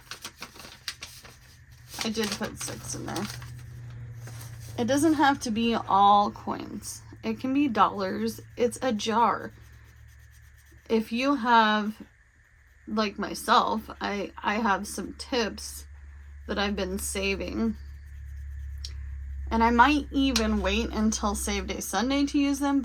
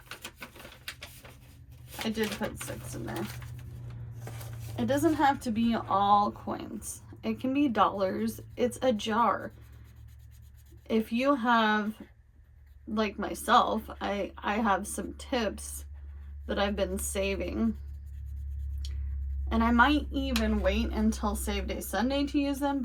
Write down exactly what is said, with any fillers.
I did put six in there. It doesn't have to be all coins. It can be dollars. It's a jar. If you have, like myself, I, I have some tips that I've been saving. And I might even wait until Save Day Sunday to use them.